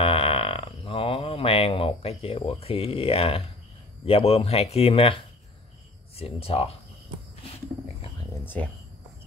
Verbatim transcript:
à, nó mang một cái chế vũ khí à, da bơm hai kim ha, xịn sò. Để các bạn nhìn xem.